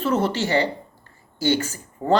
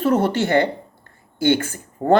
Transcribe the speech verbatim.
शुरू होती है एक से, वन